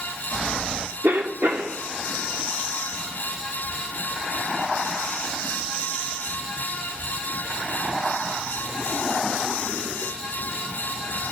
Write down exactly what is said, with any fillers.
(no speech)